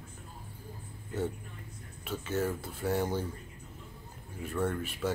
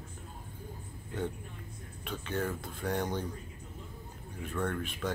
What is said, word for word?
that took care of the family. He was very respectful.